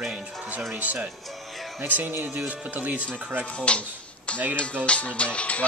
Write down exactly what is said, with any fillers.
range, which is already set. Next thing you need to do is put the leads in the correct holes. Negative goes to the right.